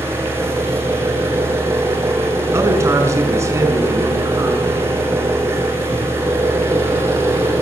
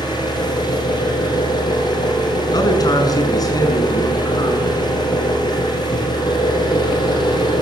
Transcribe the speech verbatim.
Other times he was hit with a little curve.